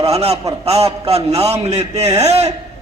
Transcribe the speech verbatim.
महाराणा प्रताप का नाम लेते हैं